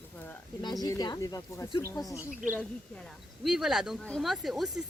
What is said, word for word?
Voilà, c'est magique, hein, l'évaporation. Tout le processus de la vie qu'il y a là. Oui, voilà, donc ouais. Pour moi c'est aussi